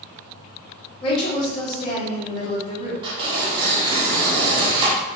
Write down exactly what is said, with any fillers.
Rachel was still standing in the middle of the room.